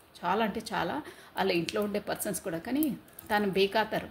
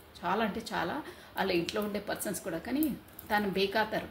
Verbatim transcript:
చాలా అంటే చాలా అలా ఇంట్లో ఉండే పర్సన్స్ కూడా. కానీ తను బేఖాతరు,